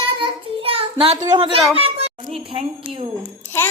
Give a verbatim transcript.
না তুমি আমাকে দাও থ্যাংক ইউ।